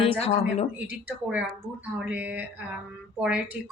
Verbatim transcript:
খাওয়া হলো। এডিটটা করে রাখবো, তাহলে পরে ঠিক